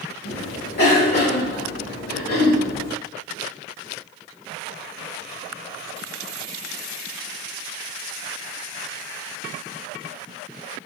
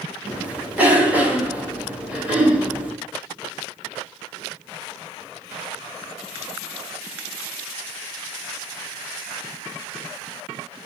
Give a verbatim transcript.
(no speech)